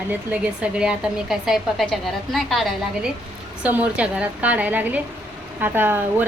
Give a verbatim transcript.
आलेत लगेच सगळे. आता मी काय स्वयंपाकाच्या घरात नाही काढायला लागले, समोरच्या घरात काढायला लागले. आता वर